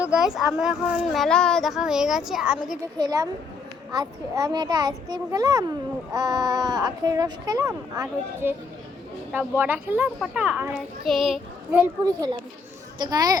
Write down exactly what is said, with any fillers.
তো গাইস আমরা এখন মেলা দেখা হয়ে গেছে, আমি কিছু খেলাম, আমি একটা আইসক্রিম খেলাম, আখের রস খেলাম, আর হচ্ছে একটা বড়া খেলাম কটা, আর হচ্ছে ভেলপুরি খেলাম। তো গাইস